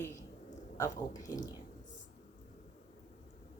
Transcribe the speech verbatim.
of opinions.